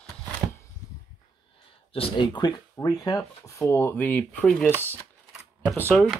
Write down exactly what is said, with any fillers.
Just a quick recap for the previous episode.